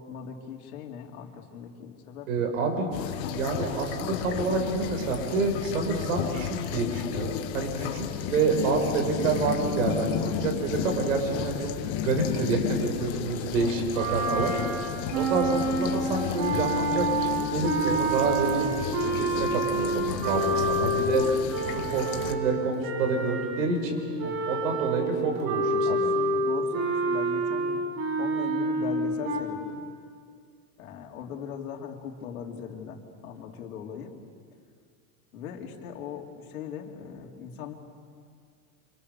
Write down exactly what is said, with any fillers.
Olmadaki şey ne? Arkasındaki sebep? Ee, abi yani aslında tam olarak bilmesem de sanırsam küçük diye düşünüyorum. Hani küçük ve bazı bebekler varmış yani. Yani sıcak bebek ama gerçekten gariptir yani. Değişik bakar falan. O tarz sanırsam sanki böyle canlanacak gelip de ona zarar verilmiş ülkesine katılmışlar bazı insanlar. Bir de korkutukları konusunda da gördükleri için ondan dolayı bir fobi oluşuyor sanırım. Doğru söylüyorsun. Ben geçen gün onunla ilgili bir belgesel seyrettim. Ee, orada biraz daha hani kuklalar üzerinden anlatıyordu olayı. Ve işte o şeyle e, insan